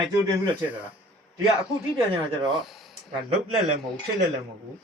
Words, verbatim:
ကျိုးတင်ပြီးတော့ထည့်တာဒီကအခုထိပြန်နေတာကျတော့ဒါလုတ်လက်လည်းမဟုတ်ချစ်လက်လည်းမဟုတ်ဘူး